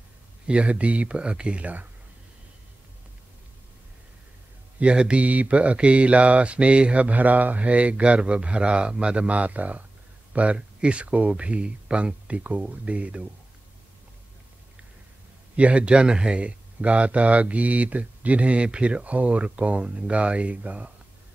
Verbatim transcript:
यह दीप अकेला, यह दीप अकेला स्नेह भरा है, गर्व भरा मदमाता, पर इसको भी पंक्ति को दे दो। यह जन है गाता गीत, जिन्हें फिर और कौन गाएगा।